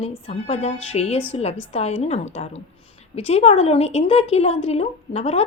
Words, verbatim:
సంపద శ్రేయస్సు లభిస్తాయని నమ్ముతారు. విజయవాడలోని ఇంద్రకీలాద్రిలో నవరాత్రి